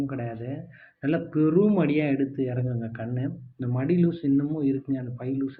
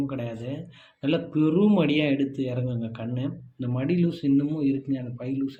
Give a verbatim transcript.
கிடையாது. நல்லா பெரும் மடியாக எடுத்து இறங்குங்க கண். இந்த மடி லூஸ் இன்னமும் இருக்குங்க, அந்த பை லூஸ்